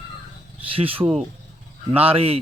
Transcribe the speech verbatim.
শিশু নারী